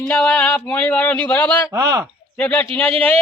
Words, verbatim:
અમદાવાદ પોણી વાળો થી બરાબર હા તે પેલા ટીનાજી નહીં